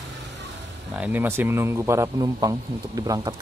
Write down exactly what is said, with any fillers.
Nah, ini masih menunggu para penumpang untuk diberangkatkan.